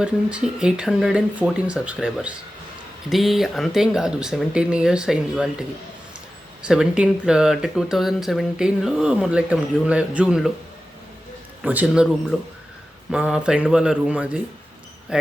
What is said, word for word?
నుంచి eight hundred and fourteen subscribers. ఇది అంతేం కాదు, సెవెంటీన్ ఇయర్స్ అయింది వాళ్ళకి. సెవెంటీన్ అంటే టూ థౌజండ్ సెవెంటీన్లో మొదలెట్టాం, జూన్లో జూన్లో చిన్న రూమ్లో, మా ఫ్రెండ్ వాళ్ళ రూమ్ అది.